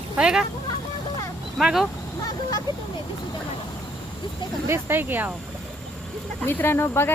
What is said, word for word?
होय का मागव दिसतंय की आहो मित्रांनो बघा